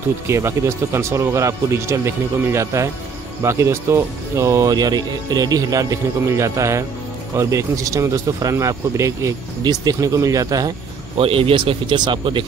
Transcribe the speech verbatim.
Bluetooth के। बाकी दोस्तों कंसोल वगैरह आपको डिजिटल देखने को मिल जाता है। बाकी दोस्तों और यार रेडी हेडलाइट देखने को मिल जाता है। और ब्रेकिंग सिस्टम में दोस्तों फ्रंट में आपको ब्रेक एक डिस्क देखने को मिल जाता है और एबीएस का फीचर्स आपको